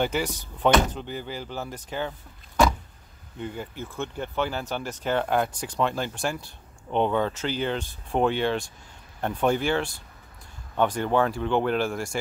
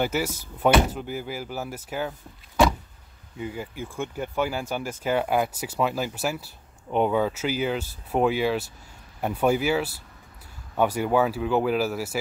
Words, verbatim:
Like this, finance will be available on this car. You get, you could get finance on this car at six point nine percent over three years, four years and five years. Obviously the warranty will go with it, as I say.